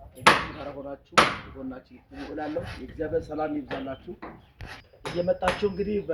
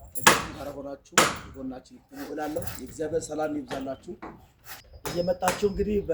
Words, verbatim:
ጋር ሆናችሁ ጎናችሁ እላለሁ። የእግዚአብሔር ሰላም ይብዛላችሁ። እየመጣችሁ እንግዲህ